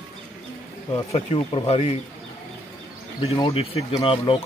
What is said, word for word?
सचिव प्रभारी बिजनौर डिस्ट्रिक्ट जनाब लॉ